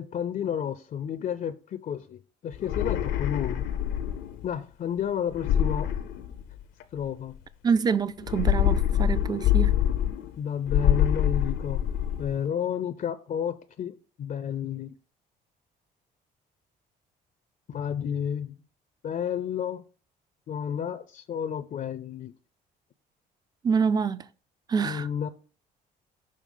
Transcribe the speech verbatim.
Il pandino rosso mi piace più così, perché se no è troppo lungo. Dai, andiamo alla prossima strofa. Non sei molto bravo a fare poesia. Va bene, noi dico Veronica, occhi belli, ma di bello non ha solo quelli. Meno male. Mm,